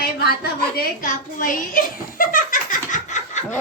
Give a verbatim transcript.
भातामध्ये काकूबाई